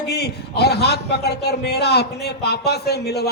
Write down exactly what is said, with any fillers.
और हाथ पकड़कर मेरा अपने पापा से मिलवा